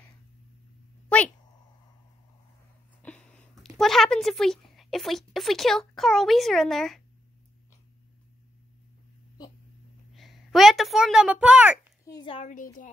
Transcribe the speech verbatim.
Wait. What happens if we if we if we kill Carl Wheezer in there? We have to form them apart. He's already dead.